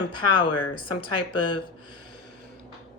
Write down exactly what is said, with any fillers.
power, some type of